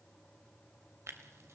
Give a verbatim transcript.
(no speech)